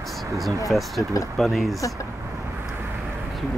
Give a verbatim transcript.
is infested with bunnies.